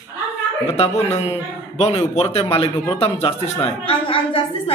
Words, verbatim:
Tapi nang bang ni upor te malik upor tam justice nai. Ang ang justice